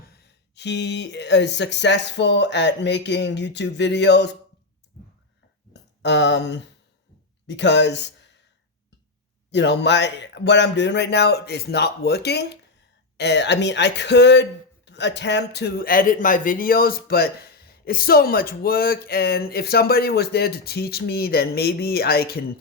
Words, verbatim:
He is successful at making YouTube videos um, because, you know, my what I'm doing right now is not working. Uh, I mean, I could attempt to edit my videos, but it's so much work, and if somebody was there to teach me, then maybe I can